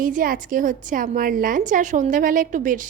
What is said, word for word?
এই যে আজকে হচ্ছে আমার লাঞ্চ। আর সন্ধ্যাবেলা একটু বেডশিট